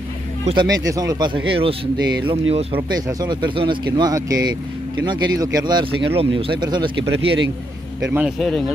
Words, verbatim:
Justamente son los pasajeros del ómnibus Propesa, son las personas que no, ha, que, que no han querido quedarse en el ómnibus. Hay personas que prefieren permanecer en el